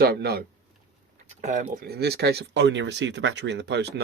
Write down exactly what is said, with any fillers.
don't know. Um, in this case, I've only received the battery in the post.